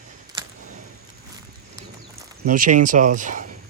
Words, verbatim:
No chainsaws.